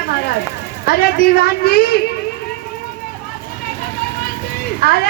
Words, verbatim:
महाराज। अरे दीवान जी, अरे